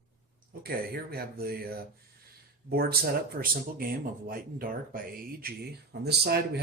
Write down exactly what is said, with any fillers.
Okay, here we have the uh, board set up for a simple game of Light and Dark by A E G. On this side we have